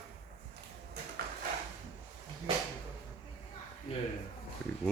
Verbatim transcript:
그리고